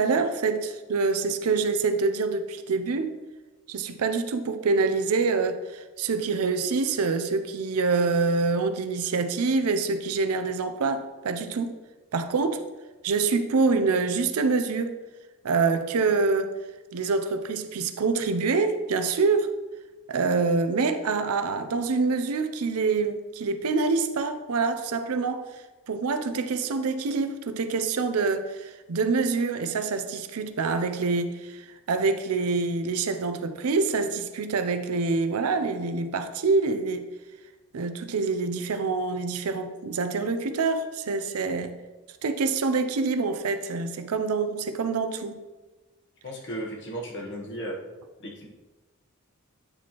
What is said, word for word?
Là, en fait, euh, c'est ce que j'essaie de dire depuis le début. Je ne suis pas du tout pour pénaliser euh, ceux qui réussissent, euh, ceux qui euh, ont d'initiative et ceux qui génèrent des emplois. Pas du tout. Par contre, je suis pour une juste mesure, euh, que les entreprises puissent contribuer, bien sûr, euh, mais à, à, dans une mesure qui les, qui les pénalise pas. Voilà, tout simplement. Pour moi, tout est question d'équilibre, tout est question de... de mesures, et ça, ça se discute ben, avec les, avec les, les chefs d'entreprise, ça se discute avec les, voilà, les, les, les partis, les, les, euh, toutes les, les, différents, les différents interlocuteurs. C'est, c'est, tout est question d'équilibre, en fait. C'est comme dans, c'est comme dans tout. Je pense que, effectivement, tu l'as bien dit, euh, l'équipe